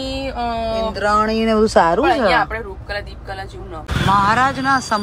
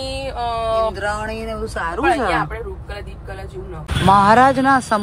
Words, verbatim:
ઇન્દ્રાણી ને બધું સારું છે. આપણે રૂપકલા દીપકલા જેવું ન. મહારાજના